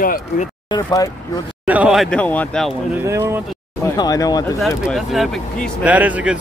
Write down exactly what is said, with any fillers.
got, we got the center pipe. You want the No, pipe? I don't want that one. Does dude. anyone want the pipe? No, I don't want the pipe. That's an epic piece, man. That is a good